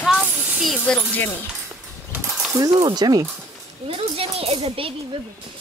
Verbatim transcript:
Probably see little Jimmy. Who's little Jimmy? Little Jimmy is a baby river fish.